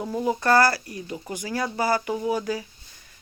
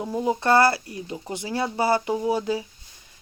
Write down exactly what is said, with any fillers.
молока, і до козенят багато води.